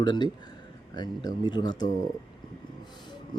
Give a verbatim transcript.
చూడండి. అండ్ మీరు నాతో